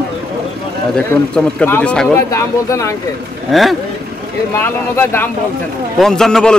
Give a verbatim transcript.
দেখুন চমৎকার দুটি ছাগল। দাম বলতেন আঙ্কেল? হ্যাঁ, এর মাল অনুযায়ী দাম বলছেন পঞ্চান্ন বলে